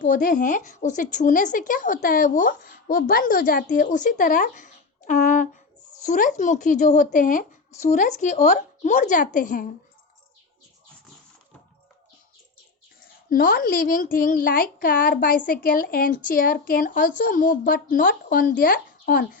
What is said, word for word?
पौधे हैं उसे छूने से क्या होता है, वो वो बंद हो जाती है। उसी तरह आ, सूरजमुखी जो होते हैं सूरज की ओर मुड़ जाते हैं। Non living thing like car, bicycle and chair can also move but not on their own.